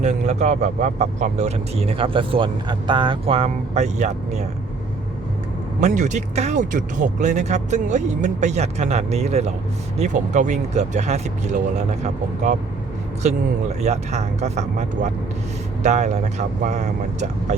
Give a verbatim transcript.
หนึ่งแล้วก็แบบว่าปรับความเร็วทันทีนะครับแต่ส่วนอัตราความประหยัดเนี่ยมันอยู่ที่ เก้าจุดหก เลยนะครับซึ่งเอ้ยมันประหยัดขนาดนี้เลยเหรอนี่ผมก็วิ่งเกือบจะห้าสิบกิโลแล้วนะครับผมก็ครึ่งระยะทางก็สามารถวัดได้แล้วนะครับว่ามันจะประ